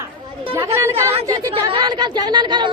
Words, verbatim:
Jagan Jagan Jagan